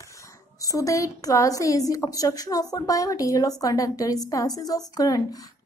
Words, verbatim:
So the twelfth is the obstruction offered by a material of conductor is passage of current